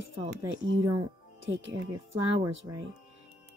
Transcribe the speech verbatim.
fault that you don't take care of your flowers right.